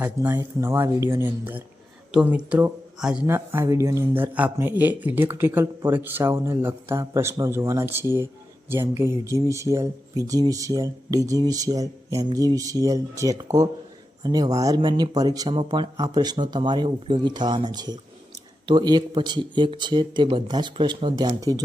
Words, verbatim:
આજના એક નવા વિડીયોની અંદર। તો મિત્રો આજના આ વિડીયોની અંદર આપણે એ ઇલેક્ટ્રિકલ પરીક્ષાઓને લગતા પ્રશ્નો જોવાના છીએ, જેમ કે UGVCL, PGVCL, DGVCL, MGVCL, GETCO અને વાયરમેનની પરીક્ષામાં પણ આ પ્રશ્નો તમારે ઉપયોગી થવાના છે। તો એક પછી એક છે તે બધા જ પ્રશ્નો ધ્યાનથી